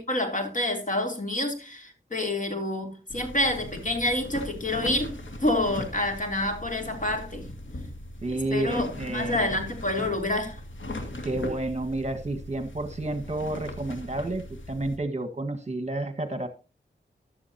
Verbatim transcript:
por la parte de Estados Unidos, pero siempre desde pequeña he dicho que quiero ir por, a Canadá por esa parte. Sí, Espero más eh, adelante poderlo lograr. qué bueno, mira, sí, cien por ciento recomendable. Justamente yo conocí las cataratas